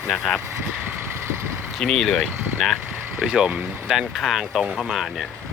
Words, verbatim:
นะครับที่นี่เลยนะผู้ชมด้านข้างตรงเข้ามาเนี่ย